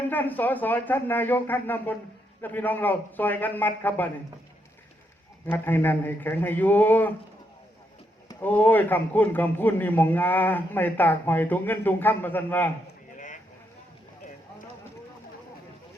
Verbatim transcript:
ท่านสสท่านนายกท่านนำบนและพี่น้องเราซอยกันมัดครับบ้านนี้มัดให้แน่นให้แข็งให้อยู่โอ้ยคำคุ้นคำพูดนี่มองงาไม่ตากหอยถุงเงินถุงค่ำมาสันว่า